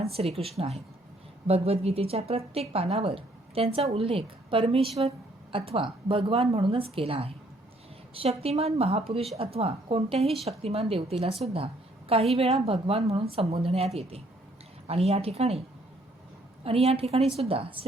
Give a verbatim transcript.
श्रीकृष्ण आहेत. भगवद्गीतेच्या प्रत्येक पानावर त्यांचा उल्लेख परमेश्वर अथवा भगवान म्हणूनच केला आहे. शक्तिमान महापुरुष अथवा कोणत्याही शक्तिमान देवतेला सुद्धा काही वेळा भगवान म्हणून संबोधण्यात येते. आणि या ठिकाणी आणि या ठिकाणी सुद्धा